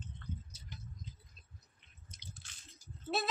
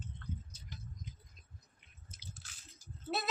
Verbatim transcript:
This